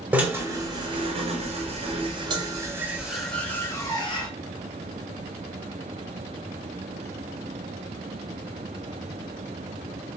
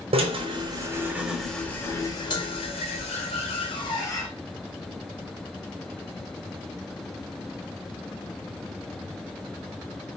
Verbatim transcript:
(no speech)